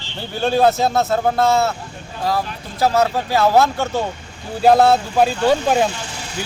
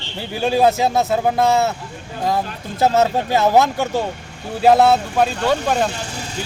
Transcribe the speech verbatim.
मी बिलोलीवासियांना सर्वांना तुमच्या मार्फत मी आवाहन करतो की उद्याला दुपारी दोनपर्यंत